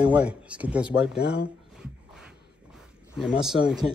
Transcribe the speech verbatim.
Same way. Just get this wiped down. Yeah, my son can't